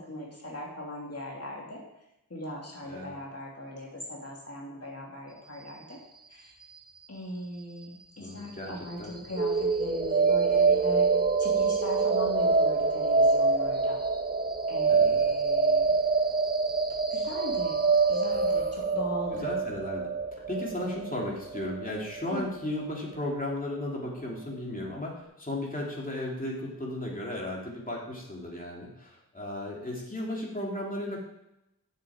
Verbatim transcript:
takım elbiseler falan giyerlerdi. Hülya Avşar'la Evet. beraber, böyle, ya da Seda Sayan'la beraber yaparlardı. Eee, Hımm, izlerdik gerçekten Ahmet'in kıyafetlerini. Böyle, bir de çekilişler falan da yapılırdı televizyonlarda. Evet. Eee, güzeldi, güzeldi. Çok doğaldı. Güzel senelerdi. Peki, sana şunu sormak istiyorum. Yani, şu Hıh. anki yılbaşı programlarına da bakıyor musun bilmiyorum ama son birkaç yılı evde kutladığına göre herhâlde bir bakmışsındır yani. Aaa, eski yılbaşı programlarıyla